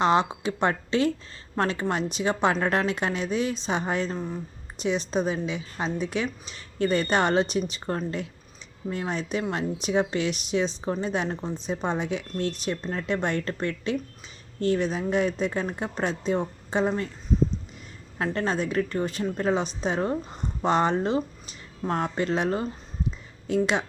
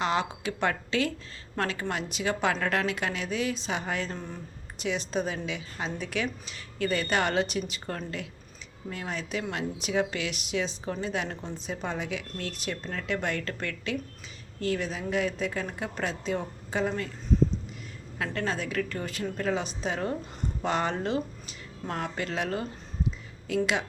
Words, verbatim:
ఆకుకి పట్టి మనకి మంచిగా పండడానికి అనేది సహాయం చేస్తుందండి. అందుకే ఇదైతే ఆలోచించుకోండి. మేమైతే మంచిగా పేస్ట్ చేసుకొని దాన్ని కొంతసేపు అలాగే మీకు చెప్పినట్టే బయట పెట్టి ఈ విధంగా అయితే కనుక ప్రతి ఒక్కళ్ళమే, అంటే నా దగ్గర ట్యూషన్ పిల్లలు వస్తారు, వాళ్ళు, మా పిల్లలు, ఇంకా